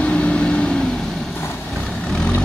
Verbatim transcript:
(no speech)